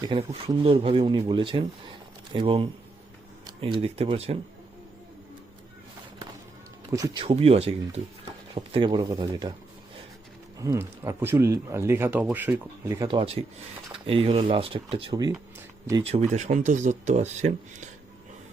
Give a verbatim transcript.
এখানে খুব সুন্দরভাবে উনি বলেছেন। এবং এই যে দেখতে পাচ্ছেন প্রচুর ছবিও আছে, কিন্তু সব থেকে বড় কথা যেটা হুম আর প্রচুর লেখা তো অবশ্যই লেখা তো আছেই। এই হলো লাস্ট একটা ছবি, যেই ছবিতে সন্তোষ দত্ত আসছেন।